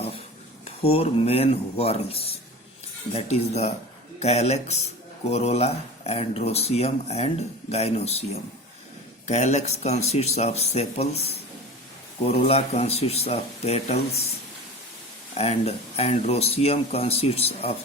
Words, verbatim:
of four main whorls, that is the calyx, corolla, androecium and gynoecium. Calyx consists of sepals, corolla consists of petals, and androecium consists of